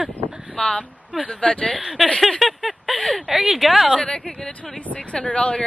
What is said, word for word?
Mom, the budget. There you go. She said I could get a twenty-six hundred dollar